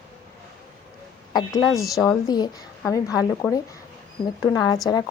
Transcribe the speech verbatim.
এক গ্লাস জল দিয়ে আমি ভালো করে একটু নাড়াচাড়া